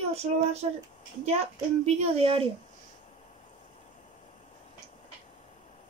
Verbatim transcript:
Solo va a ser ya un vídeo diario.